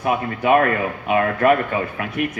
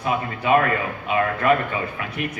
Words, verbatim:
talking with Dario, our driver coach, Franchitti.